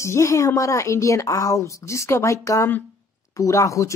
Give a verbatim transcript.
ये है हमारा इंडियन हाउस जिसका भाई काम पूरा हो चुका है।